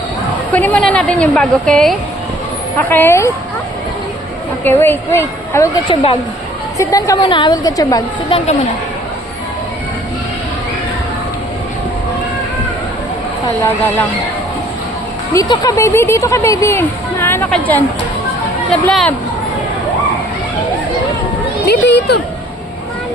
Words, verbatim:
Kunin muna natin yung bag, okay? Okay? Okay, wait, wait. I will get your bag. Sit down ka muna. I will get your bag. Sit down ka muna. Talaga lang. Dito ka, baby. Dito ka, baby. Naano ka dyan? Lablab. Dito, dito.